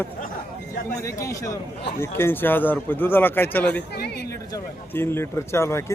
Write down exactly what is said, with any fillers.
एक्क्याऐंशी हजार रुपये. दुधाला काय चालू आहे? तीन लिटर चालू आहे. तीन लिटर चालू आहे.